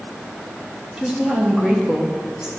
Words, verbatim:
Just not ungrateful.